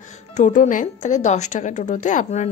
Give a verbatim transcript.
টোটো নেন তাহলে দশ টাকা টোটোতে আপনারা